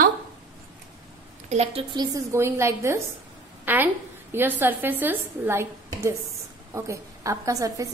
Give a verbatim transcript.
Now electric fleece is going like this and your surface is like this. Okay, आपका surface